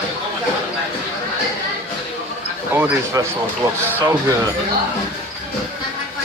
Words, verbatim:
All these vessels look so good.